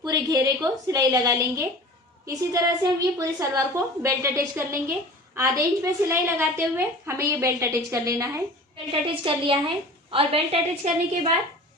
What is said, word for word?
पूरे घेरे को सिलाई लगा लेंगे। इसी तरह से हम ये पूरी सलवार को बेल्ट अटैच कर लेंगे। आधे इंच पे सिलाई लगाते हुए हमें ये बेल्ट अटैच कर लेना है। बेल्ट अटैच कर लिया है और बेल्ट अटैच करने के बाद